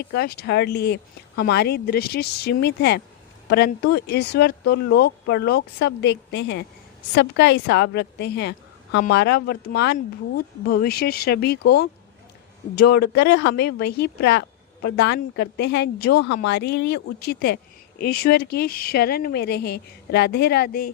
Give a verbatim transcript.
कष्ट हर लिए। हमारी दृष्टि सीमित है, परंतु ईश्वर तो लोक परलोक सब देखते हैं, सबका हिसाब रखते हैं। हमारा वर्तमान भूत भविष्य सभी को जोड़कर हमें वही प्रदान करते हैं जो हमारे लिए उचित है। ईश्वर की शरण में रहें। राधे राधे।